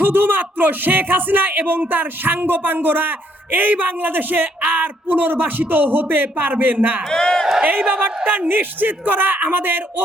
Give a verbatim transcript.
শুধুমাত্র শেখ হাসিনা এবং তার সাঙ্গপাঙ্গরা এই বাংলাদেশে আর পুনর্বাসিত হতে পারবে না। এই ব্যাপারটা নিশ্চিত করা আমাদের